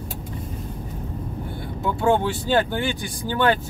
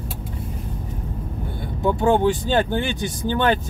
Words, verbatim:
Попробую снять, но видите, снимать